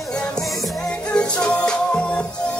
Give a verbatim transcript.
Let me take control.